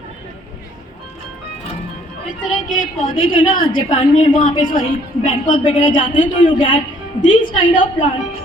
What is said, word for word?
इस तरह के पौधे जो ना जापान में वहाँ पे सॉरी बैंकॉक वगैरह जाते हैं तो you get this kind of plant